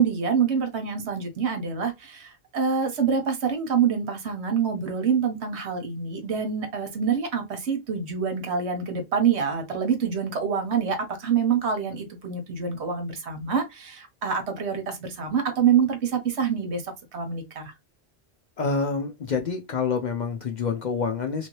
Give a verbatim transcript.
Kemudian mungkin pertanyaan selanjutnya adalah, eee, seberapa sering kamu dan pasangan ngobrolin tentang hal ini dan, eee, sebenarnya apa sih tujuan kalian ke depan ya, terlebih tujuan keuangan ya, apakah memang kalian itu punya tujuan keuangan bersama, eee, atau prioritas bersama atau memang terpisah-pisah nih besok setelah menikah? Mmm, jadi kalau memang tujuan keuangannya